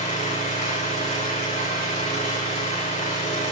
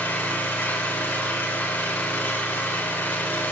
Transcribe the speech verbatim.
(no speech)